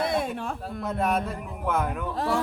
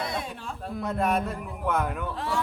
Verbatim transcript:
เนาะทั้งป้าดาทั้งลุงหว่างเนาะ